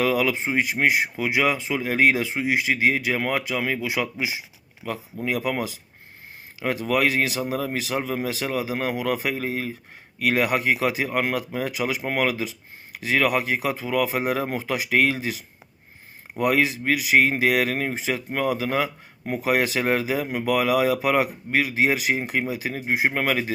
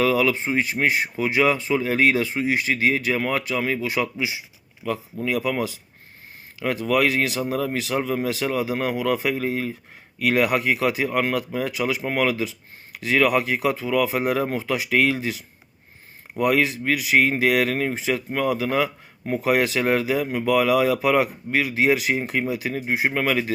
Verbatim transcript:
alıp su içmiş. Hoca sol eliyle su içti diye cemaat camiyi boşaltmış. Bak bunu yapamaz. Evet, vaiz insanlara misal ve mesel adına hurafe ile, ile hakikati anlatmaya çalışmamalıdır. Zira hakikat hurafelere muhtaç değildir. Vaiz bir şeyin değerini yükseltme adına mukayeselerde mübalağa yaparak bir diğer şeyin kıymetini düşürmemelidir.